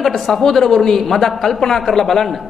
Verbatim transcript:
සහෝදරවරුනි මදක් කල්පනා කරලා බලන්න.